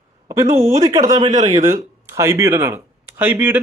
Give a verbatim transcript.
അപ്പോൾ ഇന്ന് ഊതിക്കിടത്താൻ വേണ്ടി ഇറങ്ങിയത് ഹൈബി ഈഡനാണ്. ഹൈബി ഈഡൻ